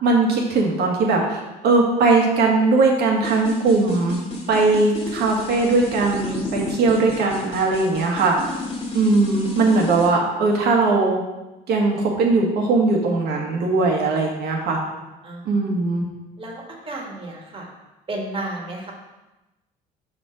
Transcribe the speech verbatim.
มันคิดถึงตอนที่แบบ เออ ไปกันด้วยกันทั้งกลุ่ม ไปคาเฟด้วยกัน ไปเที่ยวด้วยกัน อะไรอย่างเงี้ยค่ะ อืม มันเหมือนแบบว่า เออ ถ้าเรายังคบกันอยู่ ก็คงอยู่ตรงนั้นด้วย อะไรอย่างเงี้ยค่ะ อา อืม แล้วอาการเนี้ยค่ะ เป็นนานไหมคะ?